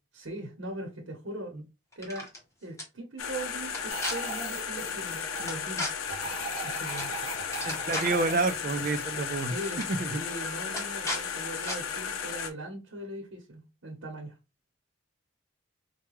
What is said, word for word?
Sí, no, pero es que te juro, era el típico estoy hablando de los chinos, así El platillo volador, como le dicen los sí, rusos. sí, no, no, no, te podría decir que era el ancho del edificio, en tamaño.